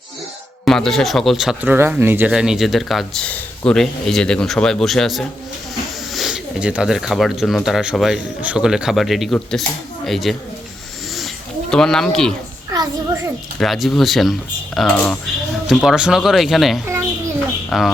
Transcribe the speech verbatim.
মাদ্রাসার সকল ছাত্ররা নিজেরাই নিজেদের কাজ করে এই যে দেখুন সবাই বসে আছে, এই যে তাদের খাবার জন্য তারা সবাই সকলে খাবার রেডি করতেছে। এই যে তোমার নাম কি? রাজীব হোসেন। রাজীব হোসেন, তুমি পড়াশোনা করো এখানে?